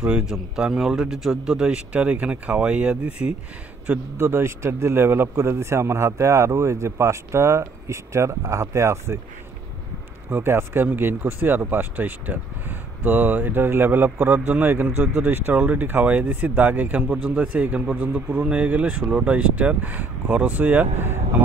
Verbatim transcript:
প্রয়োজন। তো আমি অলরেডি চোদ্দোটা স্টার এখানে খাওয়াইয়া দিছি, চোদ্দোটা স্টার দিয়ে লেভেল আপ করে দিছি। আমার হাতে আরও এই যে পাঁচটা স্টার হাতে আছে। ওকে, আজকে আমি গেইন করছি আরও পাঁচটা স্টার। তো এটা লেভেল আপ করার জন্য এখানে চোদ্দোটা স্টার অলরেডি খাওয়াইয়া দিছি। দাগ এখান পর্যন্ত আছে, এখান পর্যন্ত পূরণ হয়ে গেলে ষোলোটা স্টার খরচ হইয়া